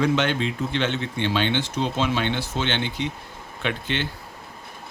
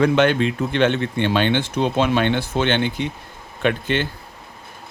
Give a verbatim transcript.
one by B to की value कितनी है, minus two upon minus four, यानी कि कट के